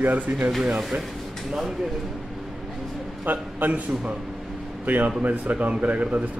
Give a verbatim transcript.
RC है जो यहाँ पे, नाम क्या है? अंशु। हाँ, तो यहाँ पर मैं जिस तरह काम कराया करता जिस